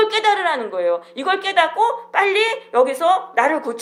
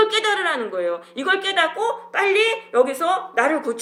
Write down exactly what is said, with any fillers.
깨달으라는 거예요. 이걸 깨닫고 빨리 여기서 나를 고쳐